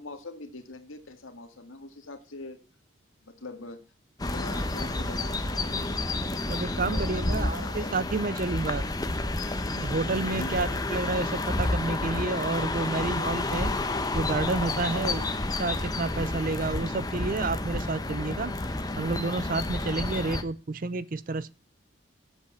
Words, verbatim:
मौसम भी देख लेंगे कैसा मौसम है उस हिसाब से, मतलब अब एक काम करिएगा, आपके साथ ही मैं चलूँगा होटल में क्या चल रहा है सब पता करने के लिए, और जो मैरिज हॉल है जो गार्डन होता है उसका कितना पैसा लेगा उन सब के लिए आप मेरे साथ चलिएगा। हम लोग दोनों साथ में चलेंगे, रेट वोट पूछेंगे किस तरह से